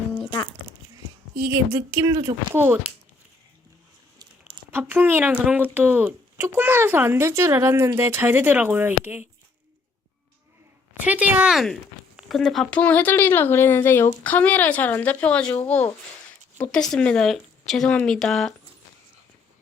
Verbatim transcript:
입니다. 이게 느낌도 좋고 바풍이랑 그런 것도 조그만해서 안 될 줄 알았는데 잘 되더라고요. 이게 최대한 근데 바풍을 해드리려고 그랬는데 여기 카메라에 잘 안 잡혀가지고 못했습니다. 죄송합니다.